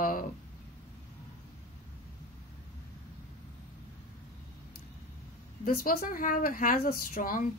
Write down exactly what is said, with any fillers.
this person have has a strong